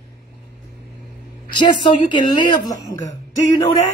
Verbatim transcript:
just so you can live longer. Do you know that?